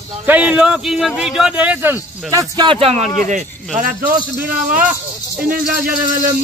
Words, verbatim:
कई लोग इन वीडियो दे चस्का चा मान के दे पर दोस्त बिना वा इन जा जरे